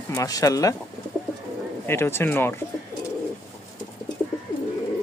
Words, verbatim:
মাশাআল্লাহ। এটা হচ্ছে নর।